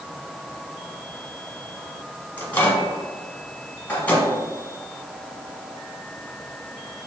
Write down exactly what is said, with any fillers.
(no speech)